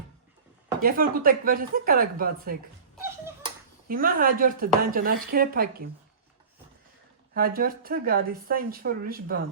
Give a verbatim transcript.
Gefur kutek versene karak batsek. Հիմա հաջորդը դանջան աչքերը փակի։ Հաջորդը գալիս է ինչ որ ուրիշ բան։